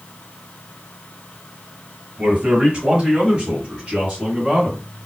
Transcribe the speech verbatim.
What if there be twenty other soldiers jostling about him?